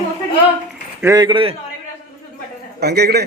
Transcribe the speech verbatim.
इकडे अंके इकडे